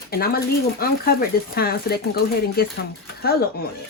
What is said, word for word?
And I'm going to leave them uncovered this time so they can go ahead and get some color on it.